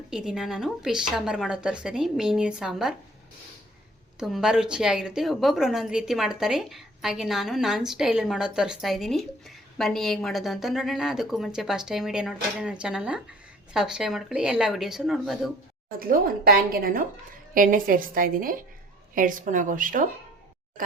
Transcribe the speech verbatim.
ಈ ದಿನ ನಾನು ಫಿಶ್ ಸಾಂಬಾರು ಮಾಡೋದು ತೋರಿಸ್ತೀನಿ. ಮೀನಿನ ಸಾಂಬಾರು ತುಂಬ ರುಚಿಯಾಗಿರುತ್ತೆ. ಒಬ್ಬೊಬ್ರು ಒಂದೊಂದು ರೀತಿ ಮಾಡ್ತಾರೆ, ಹಾಗೆ ನಾನು ನಾನ್ ಸ್ಟೈಲಲ್ಲಿ ಮಾಡೋದು ತೋರಿಸ್ತಾ ಇದ್ದೀನಿ. ಬನ್ನಿ ಹೇಗೆ ಮಾಡೋದು ಅಂತ ನೋಡೋಣ. ಅದಕ್ಕೂ ಮುಂಚೆ ಫಸ್ಟ್ ಟೈಮ್ ವಿಡಿಯೋ ನೋಡ್ತಾ ಇದ್ದರೆ ನನ್ನ ಚಾನಲ್ನ ಸಬ್ಸ್ಕ್ರೈಬ್ ಮಾಡ್ಕೊಳ್ಳಿ, ಎಲ್ಲ ವೀಡಿಯೋಸು ನೋಡ್ಬೋದು. ಮೊದಲು ಒಂದು ಪ್ಯಾನ್ಗೆ ನಾನು ಎಣ್ಣೆ ಸೇರಿಸ್ತಾ ಇದ್ದೀನಿ, ಎರಡು ಸ್ಪೂನ್ ಆಗೋಷ್ಟು.